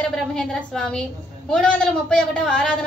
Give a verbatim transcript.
బ్రహ్మేంద్ర స్వామి మూడు వందల ముప్పై ఒకటవ ఆరాధన